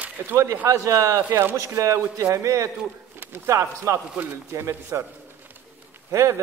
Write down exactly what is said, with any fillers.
تولي حاجة فيها مشكلة واتهامات وتعرف سمعتوا كل الاتهامات اللي صارت. هذا